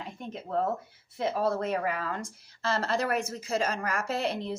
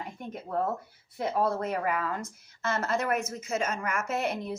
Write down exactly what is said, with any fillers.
I think it will fit all the way around. Um, otherwise, we could unwrap it and use